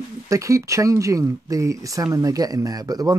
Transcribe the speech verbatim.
they keep changing the salmon they get in there, but the one